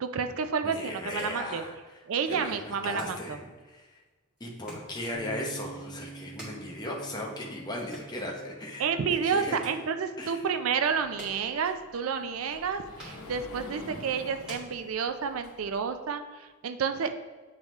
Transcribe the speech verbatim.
¿Tú crees que fue el vecino que me la mandó? Ella Pero ¿y misma qué me la mandó. hace? ¿Y por qué haría eso? O sea, que es una envidiosa o que igual ni siquiera sé. Envidiosa. Entonces tú primero lo niegas, tú lo niegas, después dice que ella es envidiosa, mentirosa. Entonces